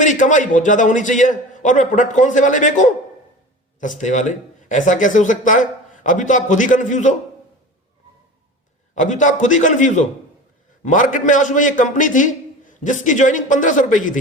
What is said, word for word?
मेरी कमाई बहुत ज्यादा होनी चाहिए और मैं प्रोडक्ट कौन से वाले बेचूं? सस्ते वाले। ऐसा कैसे हो सकता है? अभी तो आप खुद ही कंफ्यूज हो, अभी तो आप खुद ही कंफ्यूज हो। मार्केट में आशु भाई एक कंपनी थी जिसकी ज्वाइनिंग पंद्रह सौ रुपए की थी,